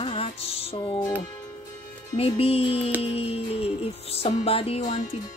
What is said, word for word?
much. So maybe if somebody wanted